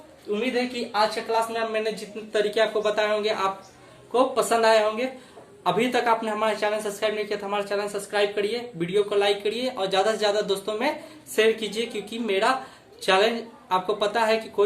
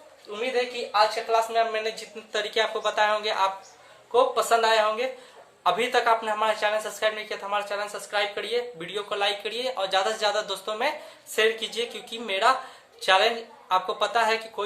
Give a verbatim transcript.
उम्मीद है कि आज के क्लास में मैंने जितने तरीके आपको बताए होंगे आपको पसंद आए होंगे। अभी तक आपने हमारे चैनल सब्सक्राइब नहीं किया तो हमारे चैनल सब्सक्राइब करिए, वीडियो को लाइक करिए और ज्यादा से ज्यादा दोस्तों में शेयर कीजिए, क्योंकि मेरा चैलेंज आपको पता है कि कोई